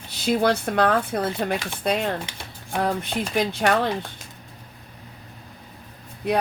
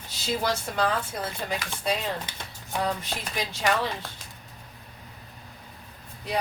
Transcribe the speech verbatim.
she wants the masculine to make a stand. Um, she's been challenged.